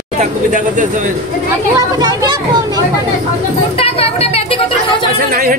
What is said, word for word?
ताको विदा करते सब आपको आपको जाइए आपको नहीं उठा तो आपने बेटी को तो नहीं